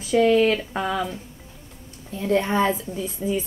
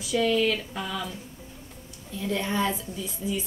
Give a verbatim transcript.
shade, um, and it has these these